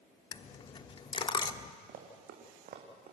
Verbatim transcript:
(no speech)